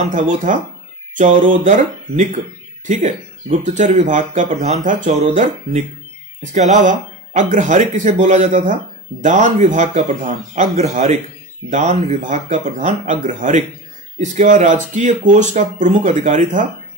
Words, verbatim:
था वो था चौरोदरनिक। ठीक है, गुप्तचर विभाग का प्रधान था चौरोदरनिक। इसके अलावा अग्रहारिक किसे बोला जाता था? दान विभाग का प्रधान अग्रहारिक, दान विभाग का प्रधान अग्रहारिक। इसके बाद राजकीय कोष का प्रमुख अधिकारी था